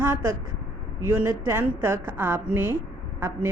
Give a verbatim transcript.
यहाँ तक unit ten तक आपने अपने